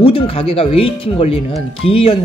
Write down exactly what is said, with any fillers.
모든 가게가 웨이팅 걸리는 기이현